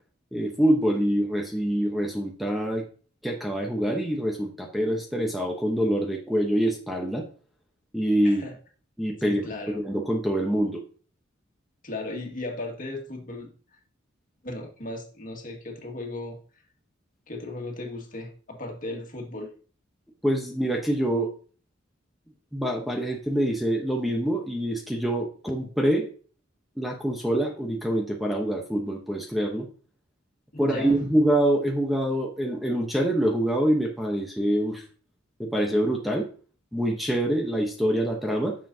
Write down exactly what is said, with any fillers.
eh, fútbol y, res- y resulta que acaba de jugar y resulta pero estresado con dolor de cuello y espalda y, y Sí, pele- claro, peleando con todo el mundo. claro. Y, y aparte de fútbol, bueno, más, no sé qué otro juego, qué otro juego te guste, aparte del fútbol. Pues mira que yo, va- varias gente me dice lo mismo y es que yo compré la consola únicamente para jugar fútbol, puedes creerlo. Por ahí Ya, he jugado, he jugado el, el Uncharted, lo he jugado y me parece, uf, me parece brutal, muy chévere la historia, la trama,